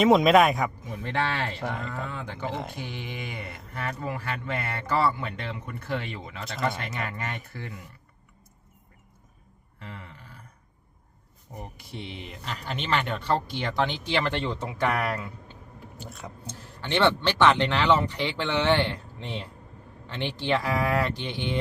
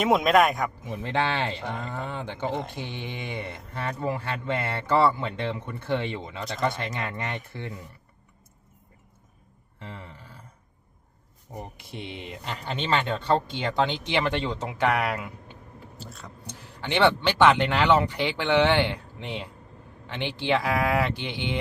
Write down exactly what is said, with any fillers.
นี่หมุนไม่ได้ครับหมุนไม่ได้อ๋อแต่ก็โอเคฮาร์ดวงฮาร์ดแวร์ก็เหมือนเดิมคุ้นเคยอยู่เนาะแต่ก็ใช้งานง่ายขึ้นอ่าโอเคอ่ะอันนี้มาเดี๋ยวเข้าเกียร์ตอนนี้เกียร์มันจะอยู่ตรงกลางนะครับอันนี้แบบไม่ตัดเลยนะลองเทคไปเลยนี่อันนี้เกียร์ R เกียร์ A